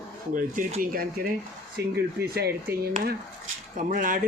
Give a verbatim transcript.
உங்களுக்கு திருப்பியும் காமிக்கிறேன். சிங்கிள் பீஸாக எடுத்தீங்கன்னா தமிழ்நாடு